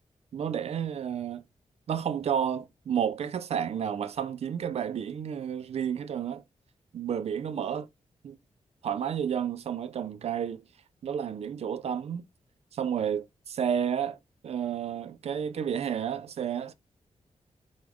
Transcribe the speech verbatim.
Nó để ờ, nó không cho một cái khách sạn nào mà xâm chiếm cái bãi biển ờ, riêng hết trơn á. Bờ biển nó mở thoải mái cho dân, xong rồi trồng cây, nó làm những chỗ tắm, xong rồi xe á, ờ, cái cái vỉa hè á, xe